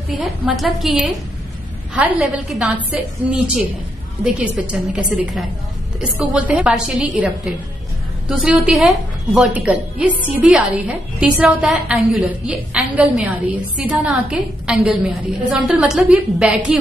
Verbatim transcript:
है, मतलब कि ये हर लेवल के दांत से नीचे है। देखिए इस पिक्चर में कैसे दिख रहा है, तो इसको बोलते हैं पार्शियली इरप्टेड। दूसरी होती है वर्टिकल, ये सीधी आ रही है। तीसरा होता है एंगुलर, ये एंगल में आ रही है, सीधा ना आके एंगल में आ रही है। हॉरिजॉन्टल मतलब ये बैठी